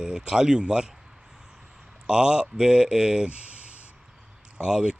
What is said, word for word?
e, kalyum var. A ve e, A ve